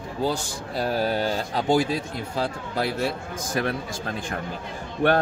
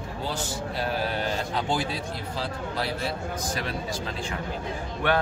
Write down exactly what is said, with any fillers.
was uh, avoided, in fact, by the Seventh Spanish Army. We are